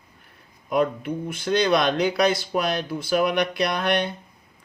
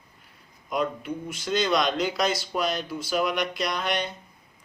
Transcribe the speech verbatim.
और दूसरे वाले का स्क्वायर, दूसरा वाला क्या है